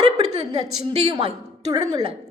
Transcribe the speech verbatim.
ഭാരപ്പെടുത്തുന്ന ചിന്തയുമായി തുടർന്നുള്ള